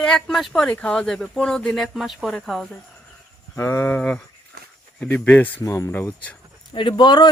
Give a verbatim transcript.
এক মাস পরে খাওয়া যাবে, পনেরো দিন এক মাস পরে খাওয়া যাবে। এটি বেশ আমরা বুঝছো, এটি বড়